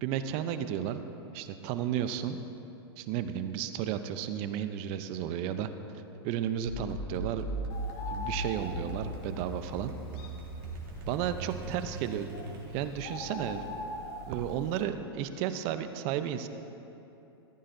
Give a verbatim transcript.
Bir mekana gidiyorlar. İşte tanınıyorsun. İşte ne bileyim bir story atıyorsun, yemeğin ücretsiz oluyor ya da ürünümüzü tanıtıyorlar. Bir şey yolluyorlar bedava falan. Bana çok ters geliyor. Yani düşünsene onları ihtiyaç sahibi, sahibi insan